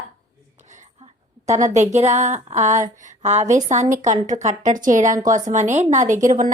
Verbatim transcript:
తన దగ్గర ఆ ఆవేశాన్ని కంట్ర కట్టడి చేయడం కోసమనే నా దగ్గర ఉన్న